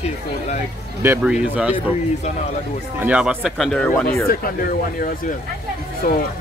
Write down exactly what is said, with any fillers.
take out like debris, you know, and, debris stuff. and all of those things. And you have a secondary one here. secondary one here as well. So